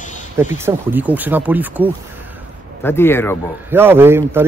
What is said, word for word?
Pepík sem chodí kouřit na polívku. Tady je Robo. Já vím, tady